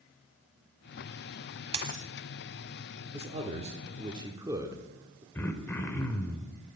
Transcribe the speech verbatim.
with others which he could.